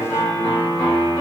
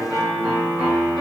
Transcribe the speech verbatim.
(no speech)